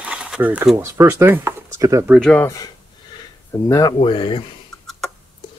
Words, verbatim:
Very cool. So first thing, let's get that bridge off. And that way,